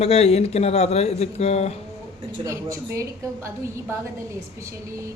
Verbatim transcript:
ಏನು ಏನಾರ ಆದರೆ ಇದಕ್ಕೆ ಹೆಚ್ಚು ಬೇಡಿಕೆ ಅದು ಈ ಭಾಗದಲ್ಲಿ ಎಸ್ಪೆಷಲಿ